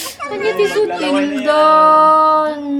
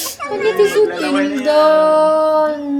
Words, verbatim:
Ano ito sutin doon?